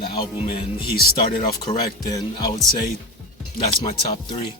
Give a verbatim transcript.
the album, and he started off correct, and I would say that's my top three.